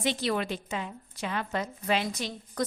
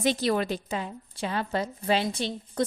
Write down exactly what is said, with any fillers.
मज़े की ओर देखता है, जहाँ पर वैन जिंग कुछ